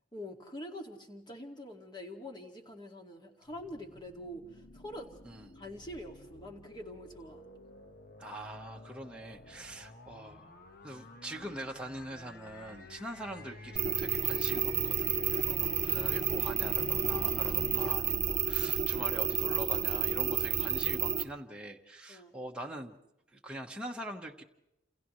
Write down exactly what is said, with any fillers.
어, 그래가지고 진짜 힘들었는데 요번에 이직한 회사는 사람들이 그래도 서로 음. 관심이 없어. 난 그게 너무 좋아. 아, 그러네. 어, 근데 지금 내가 다니는 회사는 친한 사람들끼리는 되게 관심이 많거든. 어, 저녁에 뭐 하냐라던가, 라던가, 아니 뭐 주말에 어디 놀러 가냐, 이런 거 되게 관심이 많긴 한데, 어. 어, 나는 그냥 친한 사람들끼리